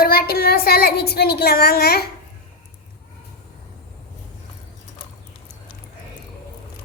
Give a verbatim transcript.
ஒரு வாட்டி மசாலா மிக்ஸ் பண்ணிக்கலாம் வாங்க.